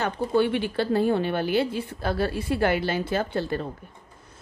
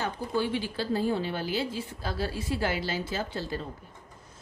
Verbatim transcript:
आपको कोई भी दिक्कत नहीं होने वाली है, जिस अगर इसी गाइडलाइन से आप चलते रहोगे।